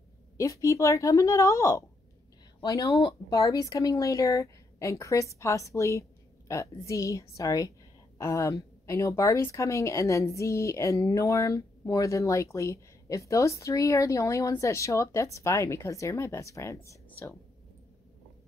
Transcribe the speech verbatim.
if people are coming at all. Well, I know Barbie's coming later, and Chris possibly, uh, Z, sorry. Um, I know Barbie's coming, and then Z and Norm, more than likely. If those three are the only ones that show up, that's fine, because they're my best friends. So,